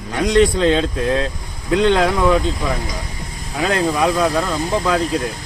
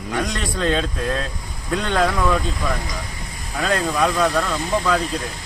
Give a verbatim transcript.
அன்லீஸில் எடுத்து பில்லு இல்லாதன்னு ஓட்டிட்டு போகிறாங்க. அதனால் எங்கள் வாழ்வாதாரம் ரொம்ப பாதிக்குது.